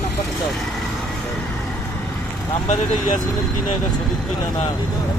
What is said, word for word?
নাম্বারটা দাও নাম্বারে ইয়াসিনের কিনা এটা ছবি কিনা না